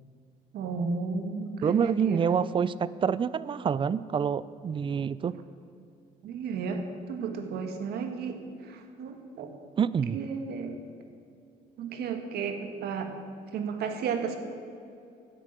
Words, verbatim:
Oh, Belum kayak lagi gitu. nyewa voice actor-nya kan mahal kan kalau di itu. Iya ya, itu butuh voice-nya lagi. Oh, oke. Mm-mm. Oke, oke, Kak. Terima kasih atas